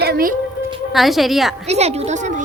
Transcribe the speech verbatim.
ആ ശരിയാ.